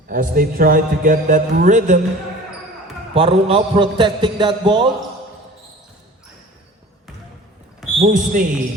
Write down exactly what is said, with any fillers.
as they try to get that rhythm. Parungao protecting that ball. Musni